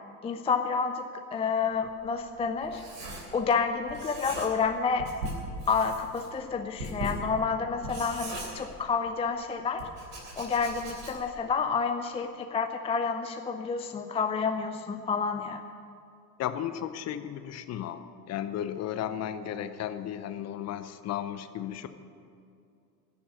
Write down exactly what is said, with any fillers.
insan birazcık e, nasıl denir? O gerginlikle biraz öğrenme kapasitesi de düşüyor. Yani normalde mesela hani çok kavrayacağın şeyler, o gerginlikte mesela aynı şeyi tekrar tekrar yanlış yapabiliyorsun, kavrayamıyorsun falan yani. Ya bunu çok şey gibi düşünme. Yani böyle öğrenmen gereken bir hani normal sınavmış gibi düşün.